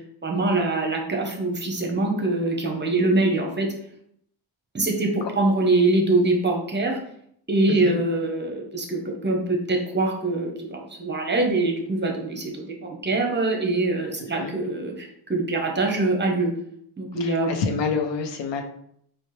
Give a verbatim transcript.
vraiment la la CAF officiellement que qui a envoyé le mail et en fait, c'était pour prendre les les données bancaires et Mmh mh. heu, parce que quelqu'un peut peut-être croire que qu'il va recevoir l'aide et du coup, il va donner ses données bancaires et heu, c'est Mmh là mh. que que le piratage a lieu. Donc il y a Ah, c'est malheureux, c'est mal